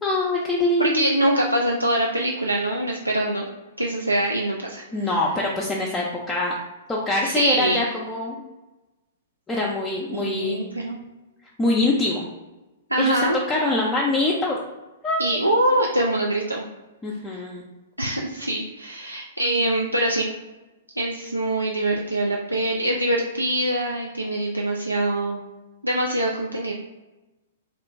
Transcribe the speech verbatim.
¡Ay, qué Porque lindo! nunca pasa en toda la película, ¿no? Uno esperando que suceda y no pasa. No, pero, pues, en esa época tocarse era ya Sí, como era muy muy sí, pero muy íntimo. Ellos se ajá. tocaron la manito. Y, uh, todo el mundo gritó. Ujú. Sí, em, pero sí, es muy divertida la peli, es divertida y tiene demasiado, demasiado contenido.